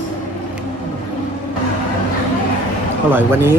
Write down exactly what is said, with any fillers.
อร่อยวันนี้